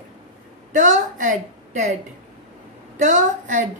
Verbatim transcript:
T and Ted. T and